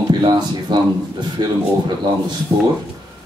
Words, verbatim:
compilatie van de film over het Landerspoor.